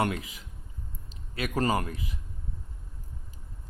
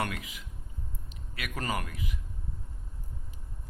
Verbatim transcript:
economics economics